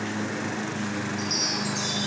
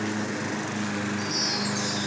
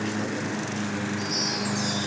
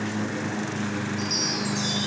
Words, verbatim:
(no speech)